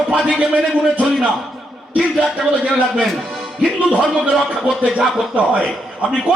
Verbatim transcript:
পার্টিকে মেনে গুনে চলি না, কিন্তু একটা কথা জেনে রাখবেন, হিন্দু ধর্মকে রক্ষা করতে যা করতে হয় আপনি